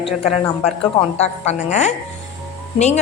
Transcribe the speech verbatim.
இருக்கிற நம்பருக்கு காண்டாக்ட் பண்ணுங்கள். நீங்கள்